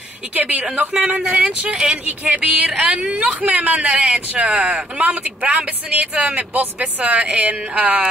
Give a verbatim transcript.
Ik heb hier nog meer mandarijntje en ik heb hier uh, nog meer mandarijntje. Normaal moet ik braambessen eten met bosbessen en uh,